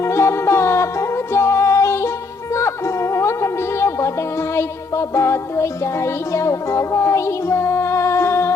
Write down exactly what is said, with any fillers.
ลำบากหัวใจซอกหัวคนเดียวบ่ได้บ่บ่ตัวใจเจ้าขอไว้ว่า